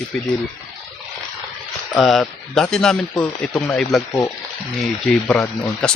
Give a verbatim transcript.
Ipidil. At uh, dati namin po itong na-vlog po ni J. Brad noon. Kaso